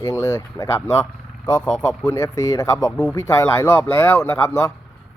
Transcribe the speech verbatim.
เองเลยนะครับเนาะก็ขอขอบคุณ เอฟ ซี นะครับบอกดูพี่ชายหลายรอบแล้วนะครับเนาะ